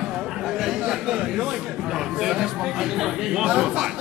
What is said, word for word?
我说。